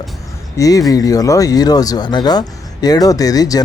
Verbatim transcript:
ఈ వీడియోలో ఈరోజు అనగా ఏడో తేదీ జన్